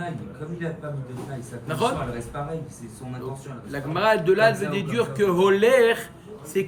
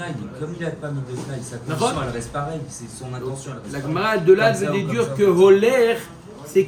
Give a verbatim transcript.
Comme il a pas mis de tna, sa condition elle reste pareille, c'est son intention. La Gemara de là veut déduire que Holer, c'est